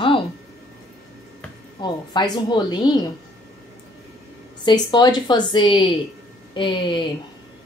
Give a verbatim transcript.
Então, ó, faz um rolinho. Vocês podem fazer... É,